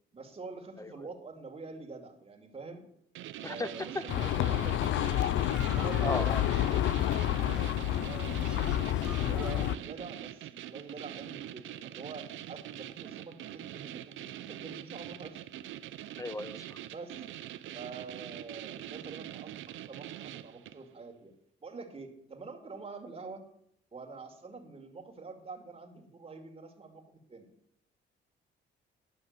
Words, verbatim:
بس هو اللي خفف أيوة. الوطأة ان ابويا قال لي جدع يعني فاهم. اه جدع بس لازم جدع اللي هو عارف انت ممكن تصيبك في صعبه فشخ. ايوه ايوه بس ده تقريبا اكتر موقف حصل في حياتي يعني. بقول لك ايه، طب ما انا ممكن اقوم اعمل قهوه وانا اصلا من الموقف الاول بتاعك ده انا عندي فضول رهيب ان انا اسمع الموقف الثاني.